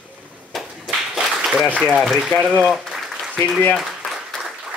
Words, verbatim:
Gracias, Ricardo. Silvia.